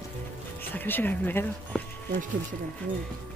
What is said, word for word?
Está a querer chegar primeiro? Eu acho que ele chega primeiro.